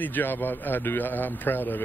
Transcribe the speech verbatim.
Any job I, I do, I, I'm proud of it.